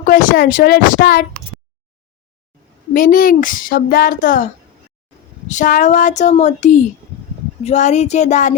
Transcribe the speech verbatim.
Question. So let's start. Meanings. शब्दार्थ. शाळवाचं मोती, ज्वारीचे दाणे.